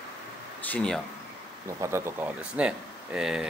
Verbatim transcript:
シニアの方とかはですね、え